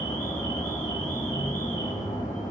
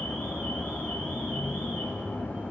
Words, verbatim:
(no speech)